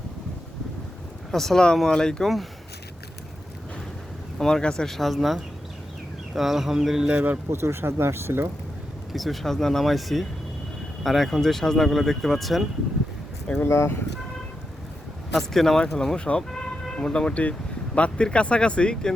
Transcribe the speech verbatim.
আসসালামু আলাইকুম। আমার কাছে সাজনা তো আলহামদুলিল্লাহ এবার প্রচুর সাজনা আসছিল, কিছু সাজনা নামাইছি। আর এখন যে সাজনাগুলো দেখতে পাচ্ছেন এগুলা আজকে নামাই ফেলামো সব, মোটামুটি বাত্তির কাছাকাছি।